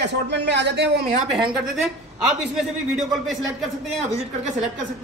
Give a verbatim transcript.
Assortment में आ जाते हैं वो हम यहाँ पे हैंग कर देते हैं। आप इसमें से भी वीडियो कॉल पे सिलेक्ट कर सकते हैं या विजिट करके सिलेक्ट कर सकते हैं।